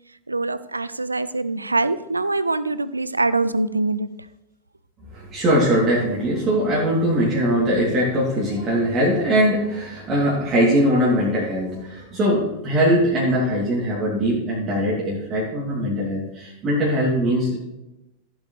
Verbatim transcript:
role of exercise in health. Now I want you to please add on something in it. Sure, sure, definitely. So I want to mention about the effect of physical health and uh, hygiene on a mental health. So health and the hygiene have a deep and direct effect on the mental health. Mental health means